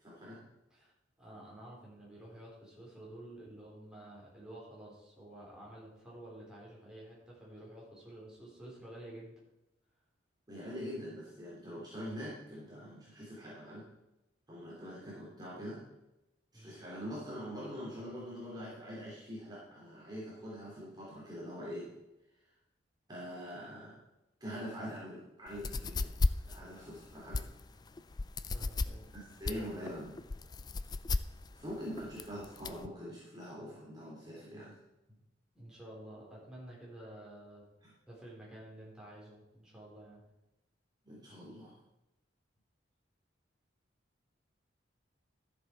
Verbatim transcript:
انا انا اعرف ان بيروح يقعد في سويسرا دول اللي هم اللي هو خلاص هو عمل الثروه اللي تعيشه في اي حته، فبيروح يقعد في سويسرا. سويس- سويسرا غاليه جدا. هي غالية جدا، بس يعني انت لو بتشتغل هناك انت مش هتحس بحاجة، فاهم؟ او مرتباتك هناك وبتاع كده، مش هتحس بحاجة. انا بص، انا برضه انا مش هقول برضه ان انا برضه عايز عايز اعيش فيها، لا انا عايز اخدها مثلا فترة كده اللي هو ايه، آه كهدف عايز اعمله، عايز اسافر هناك، عايز اشوف، عارف؟ بس هي متعبة. بس ممكن بقى نشوف لها تذكرة، ممكن نشوف لها اوفر نقعد نسافر يعني. ان شاء الله اتمنى كده تسافر المكان اللي انت عايزه ان شاء الله يعني. ان شاء الله.